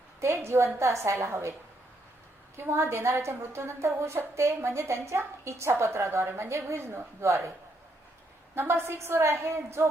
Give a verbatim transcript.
ते जिवंत असायला हवेत, किंवा देणाऱ्याच्या मृत्यूनंतर होऊ शकते म्हणजे त्यांच्या इच्छापत्राद्वारे म्हणजे विजद्वारे. नंबर सिक्स वर आहे जो